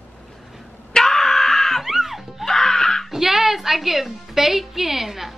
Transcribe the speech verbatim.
Yes, I get bacon.